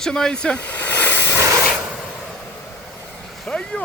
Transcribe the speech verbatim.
Починається.